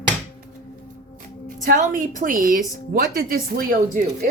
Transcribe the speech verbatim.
Tell me, please, what did this Leo do?